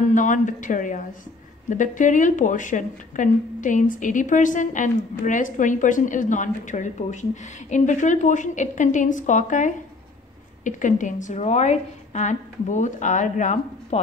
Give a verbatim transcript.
non-bacteria. The bacterial portion contains eighty percent and rest twenty percent is non-bacterial portion. In bacterial portion, it contains cocci, it contains roid, and both are gram positive.